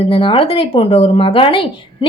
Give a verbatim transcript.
இந்த நாரதரை போன்ற ஒரு மகானை